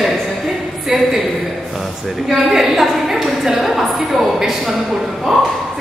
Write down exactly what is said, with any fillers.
சேர்த்து எழுதுங்க. இங்க வந்து எல்லாத்துக்குமே முடிஞ்ச அளவு மஸ்கிட்டோ மெஷ் வந்து போட்டிருக்கோம்.